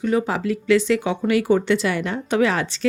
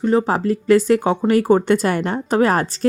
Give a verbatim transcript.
গুলো পাবলিক প্লেসে কখনোই করতে চায় না, তবে আজকে